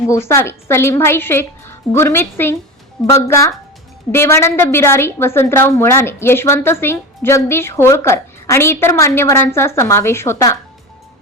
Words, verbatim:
गोसावी, सलीमभाई शेख, गुरमीत सिंग बग्गा, देवानंद बिरारी, वसंतराव मुळाने, यशवंत सिंग, जगदीश होळकर आणि इतर मान्यवरांचा समावेश होता।